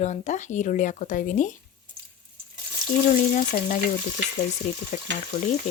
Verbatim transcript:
ಅಂತ ಈರುಳ್ಳಿ ಹಾಕೋತಾ ಇದ್ದೀನಿ. ಈರುಳ್ಳಿನ ಸಣ್ಣಗೆ ಉದ್ದಕ್ಕೆ ಸ್ಲೈಸ್ ರೀತಿ ಕಟ್ ಮಾಡ್ಕೊಳ್ಳಿ.